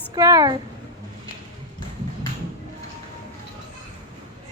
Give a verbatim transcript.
Square.